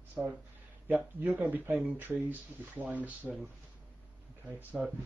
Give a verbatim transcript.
So, yeah, you're going to be painting trees, you'll be flying soon. Okay, so